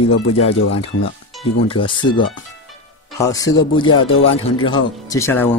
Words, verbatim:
一个部件就完成了，一共折四个。好，四个部件都完成之后，接下来我